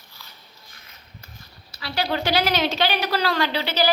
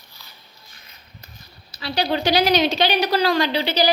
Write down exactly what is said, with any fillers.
అంటే గుర్తులేదు. నేను ఇంటికాడ ఎందుకున్నావు మరి? డ్యూటీకి వెళ్ళి